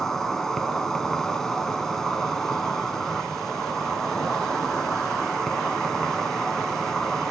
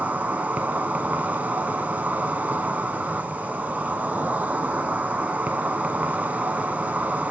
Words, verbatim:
(no speech)